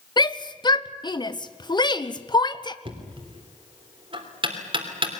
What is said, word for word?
Mister Penis, please point.